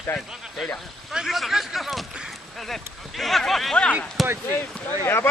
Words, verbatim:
Dai, sei là.